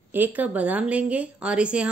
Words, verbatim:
एक कप बादाम लेंगे और इसे हम